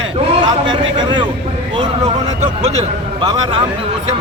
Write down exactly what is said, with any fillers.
बात कर नहीं कर रहे हो, और लोगों ने तो खुद बाबा राम